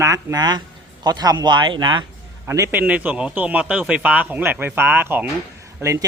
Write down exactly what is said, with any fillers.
นักนะเขาทำไว้นะอันนี้เป็นในส่วนของตัวมอเตอร์ไฟฟ้าของแหลกไฟฟ้าของ Ranger